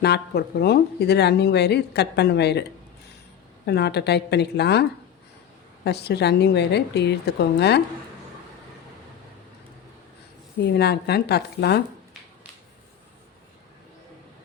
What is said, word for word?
Not போட போகிறோம். இது ரன்னிங் ஒயரு, கட் பண்ண ஒயரு. இப்போ நாட்டை டைட் பண்ணிக்கலாம். ஃபஸ்ட்டு ரன்னிங் ஒயரை இப்படி இழுத்துக்கோங்க. ஈவனாக இருக்கான்னு பார்த்துக்கலாம்.